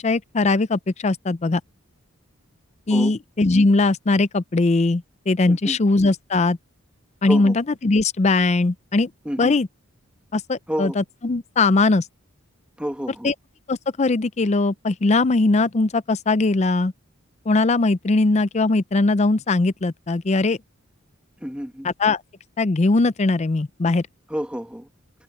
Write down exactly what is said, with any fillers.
पुरुषाच्या एक ठराविक अपेक्षा असतात बघा. हो. की ते जिमला असणारे कपडे, ते हं, त्यांचे हं. शूज असतात आणि हो, हो. म्हणतात ना ते रिस्टबँड आणि हं, हं. बरीच असं हो, अ, हो. तत्सम सामान असतं. हो, हो, तर ते हो. तुम्ही कसं खरेदी केलं? पहिला महिना तुमचा कसा गेला? कोणाला मैत्रिणींना किंवा मित्रांना जाऊन सांगितलत का? की "अरे" हं, हं, हं. "आता सिक्स पॅक घेऊनच येणार आहे मी बाहेर." हो, हो, हो.